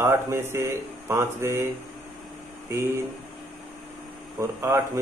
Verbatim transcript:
आठ में से पांच गए, तीन, और आठ में